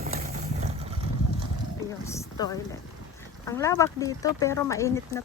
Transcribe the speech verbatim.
Diyos, toilet. Ang lawak dito pero mainit na